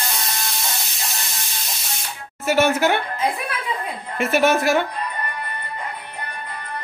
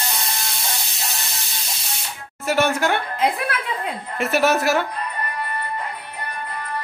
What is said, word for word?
से डांस करो, ऐसे नाचो, फिर से डांस करो।